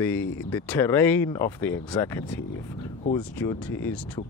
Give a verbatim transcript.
the, the terrain of the executive, whose duty is to